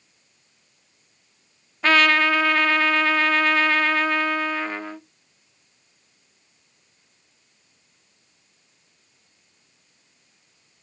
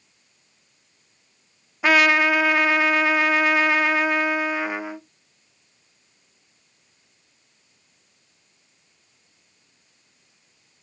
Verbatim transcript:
(no speech)